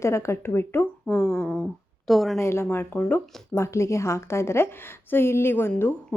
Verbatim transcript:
ಥರ ಕಟ್ಟಿಬಿಟ್ಟು ತೋರಣ ಎಲ್ಲ ಮಾಡಿಕೊಂಡು ಬಾಗಿಲಿಗೆ ಹಾಕ್ತಾ ಇದ್ದಾರೆ. ಸೊ ಇಲ್ಲಿಗೊಂದು